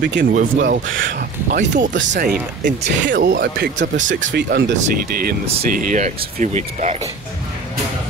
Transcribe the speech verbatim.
begin with, well, I thought the same until I picked up a six feet under C D in the C E X a few weeks back.